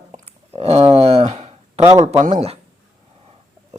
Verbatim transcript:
Travel பண்ணுங்கள்.